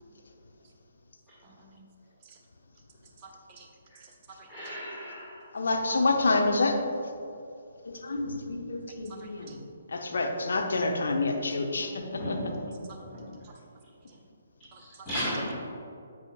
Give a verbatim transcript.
Alexa, what time is it? The time is three thirteen p m That's right, it's not dinner time yet, Chooch.